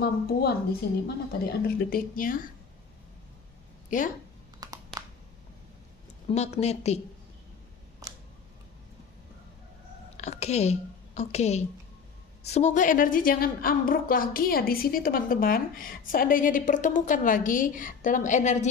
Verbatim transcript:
Kemampuan di sini mana tadi under the deck-nya? Ya. Magnetic. Oke, okay, oke. Okay. Semoga energi jangan ambruk lagi ya di sini teman-teman. Seandainya dipertemukan lagi dalam energi